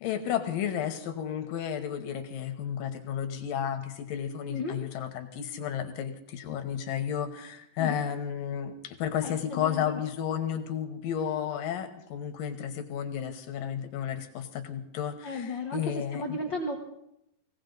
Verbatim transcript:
E però per il resto comunque devo dire che comunque la tecnologia, anche se i telefoni Mh-mh. aiutano tantissimo nella vita di tutti i giorni, cioè io, ehm, per qualsiasi Certo, cosa ho concordo. bisogno, dubbio, eh, comunque in tre secondi adesso veramente abbiamo la risposta a tutto. È vero, anche se stiamo Ehm diventando